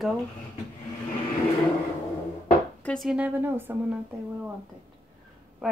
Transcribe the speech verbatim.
go. Because you never know, someone out there will want it.